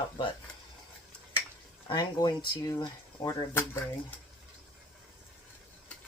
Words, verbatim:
but I'm going to order a big bag.